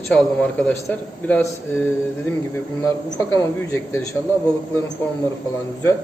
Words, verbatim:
çaldım arkadaşlar. Biraz e, dediğim gibi bunlar ufak ama büyüyecekler inşallah. Balıkların formları falan güzel.